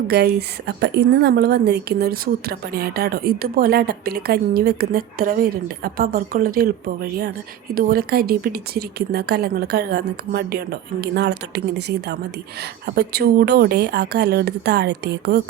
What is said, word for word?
Guys, അപ്പം ഇന്ന് നമ്മൾ വന്നിരിക്കുന്ന ഒരു സൂത്രപ്പണിയായിട്ടാണോ. ഇതുപോലെ അടപ്പിൽ കഞ്ഞി വെക്കുന്ന എത്ര പേരുണ്ട്. അപ്പോൾ അവർക്കുള്ളൊരു എളുപ്പ വഴിയാണ്. ഇതുപോലെ കരി പിടിച്ചിരിക്കുന്ന കലങ്ങൾ കഴുകാൻ നിങ്ങൾക്ക് മടിയുണ്ടോ എങ്കിൽ നാളെ തൊട്ട് ഇങ്ങനെ ചെയ്താൽ മതി. അപ്പോൾ ചൂടോടെ ആ കലം എടുത്ത് താഴത്തേക്ക് വെക്കുക.